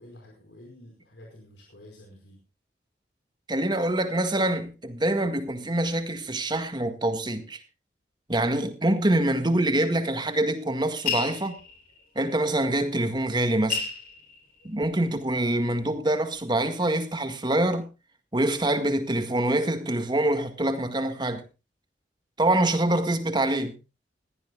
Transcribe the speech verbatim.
وايه الحاجات وايه الحاجات اللي مش كويسه اللي فيه؟ خليني اقول لك مثلا دايما بيكون في مشاكل في الشحن والتوصيل. يعني ممكن المندوب اللي جايب لك الحاجه دي تكون نفسه ضعيفه. انت مثلا جايب تليفون غالي مثلا، ممكن تكون المندوب ده نفسه ضعيفه، يفتح الفلاير ويفتح علبه التليفون ويقفل التليفون ويحط لك مكانه حاجه. طبعا مش هتقدر تثبت عليه.